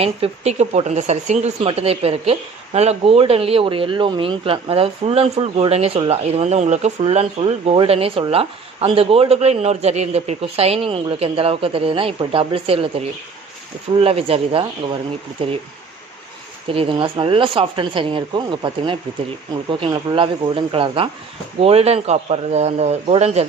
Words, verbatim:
Nine ஃபிஃப்டிக்கு போட்டிருந்த sorry singles மட்டும்தான் இப்போ இருக்குது. நல்லா கோல்டன்லேயே ஒரு எல்லோ மீன் கலர், அதாவது ஃபுல் அண்ட் ஃபுல் கோல்டனே சொல்லலாம். இது வந்து உங்களுக்கு ஃபுல் அண்ட் ஃபுல் கோல்டனே சொல்லலாம். அந்த கோல்டுக்குள்ளே இன்னொரு ஜரி இருந்து எப்படி இருக்கும், ஷைனிங் உங்களுக்கு எந்த அளவுக்கு தெரியுதுன்னா இப்போ டபுள் சைடில் தெரியும். ஃபுல்லாகவே ஜரி தான். இங்கே பாருங்கள் இப்படி தெரியும், தெரியுதுங்களா? நல்லா சாஃப்ட் அண்ட் ஷைனிங் இருக்கும். இங்கே பார்த்தீங்கன்னா இப்படி தெரியும் உங்களுக்கு. ஓகேங்களா? ஃபுல்லாகவே கோல்டன் கலர் தான். கோல்டன் காப்பர் அந்த கோல்டன் ஜரி